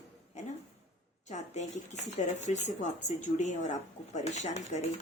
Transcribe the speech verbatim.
है ना, चाहते हैं कि किसी तरह फिर से वो आपसे जुड़े और आपको परेशान करें,